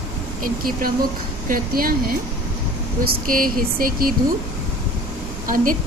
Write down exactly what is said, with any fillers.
इनकी प्रमुख कृतियाँ हैं उसके हिस्से की धूप, अनित